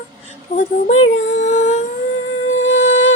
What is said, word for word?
പുതുമഴ